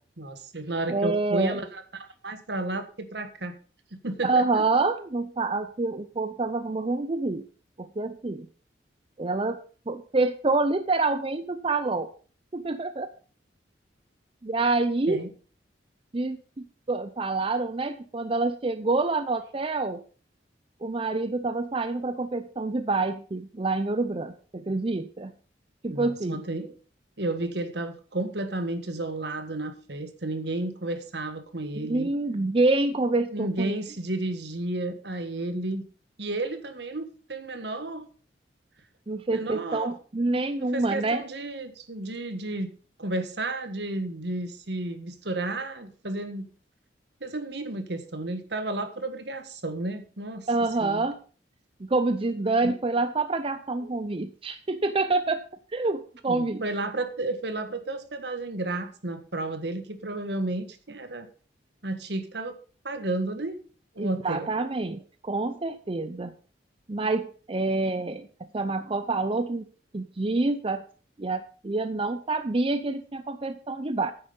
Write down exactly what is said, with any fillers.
Nossa, e na hora que eu fui, ela já estava mais para lá do que para cá. Aham, não fa- o que o povo estava morrendo de rir. Porque assim, ela fechou literalmente o salão. E aí, É. diz que, falaram, né, que quando ela chegou lá no hotel, o marido estava saindo para competição de bike lá em Ouro Branco. Você acredita? Tipo Nossa, assim, ontem eu vi que ele estava completamente isolado na festa, ninguém conversava com ele, ninguém conversou com ninguém se dirigia a ele, e ele também não tem menor, não fez questão menor, não fez nenhuma, questão né? de, de, de conversar, de, de se misturar, de fazer, fez a mínima questão, né? Ele estava lá por obrigação, né? Nossa Senhora. Aham. Como diz Dani, foi lá só para gastar um convite. Foi Convite. lá para foi lá para ter hospedagem grátis na prova dele, que provavelmente que era a tia que estava pagando, né? O hotel. Exatamente, com certeza. Mas é, a tia Macó falou que, que diz a, e a tia não sabia que eles tinham competição de bike.